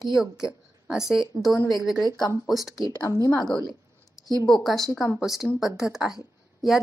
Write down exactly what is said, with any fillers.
योग्य असे दोन वेगवेगळे कंपोस्ट किट आम्ही मागवले. ही बोकाशी कंपोस्टिंग पद्धत आहे. या